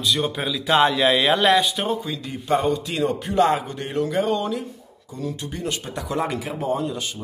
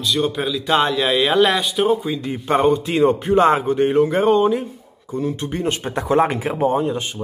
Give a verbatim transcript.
Giro per l'Italia e all'estero, quindi paraurtino più largo dei Longaroni, con un tubino spettacolare in carbonio. Adesso